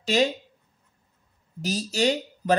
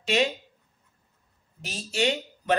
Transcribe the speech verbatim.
A D A